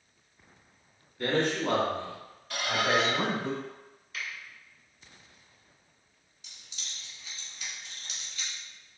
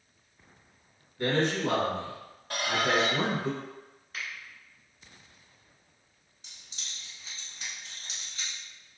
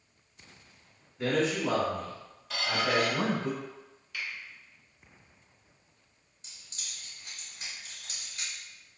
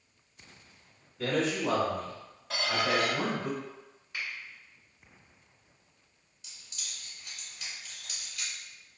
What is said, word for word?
Energy Warming ada yang meledup.